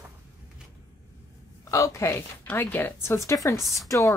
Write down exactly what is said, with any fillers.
Okay, I get it. So it's different stories.